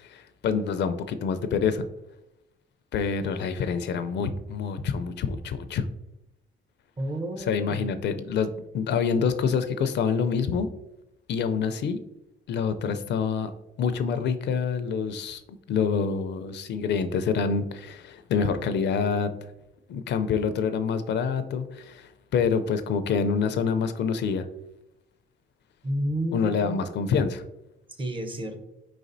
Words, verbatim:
pues nos da un poquito más de pereza. Pero la diferencia era muy, mucho, mucho, mucho, mucho. O sea, Oh, imagínate, los, habían dos cosas que costaban lo mismo y aún así la otra estaba mucho más rica, los, los ingredientes eran de mejor calidad, en cambio el otro era más barato, pero pues como que en una zona más conocida uno le da mm, más confianza. sí, es cierto.